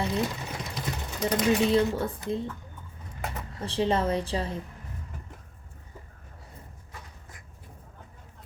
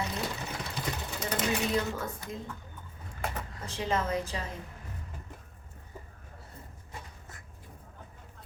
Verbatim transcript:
आहेत तर मीडियम असतील असे लावायचे आहेत.